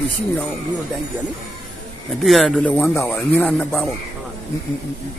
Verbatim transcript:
ရှိနေတော့မျိုးတိုင်ပြန်လေတွေ့ရတယ်လို့လည်းဝမ်းသာပါတယ်မြင်လာနှစ်ပါးပေါ့